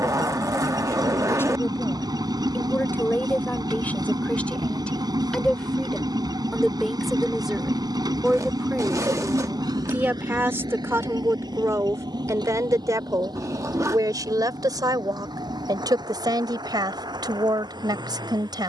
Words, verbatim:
in order to lay the foundations of Christianity and of freedom on the banks of the Missouri or in the prairies of the North. Thea passed the cottonwood grove and then the depot, where she left the sidewalk and took the sandy path toward Mexican Town.